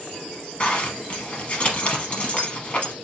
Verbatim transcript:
(no speech)